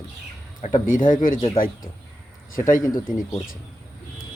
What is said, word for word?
একটা বিধায়কের যে দায়িত্ব সেটাই কিন্তু তিনি করছেন।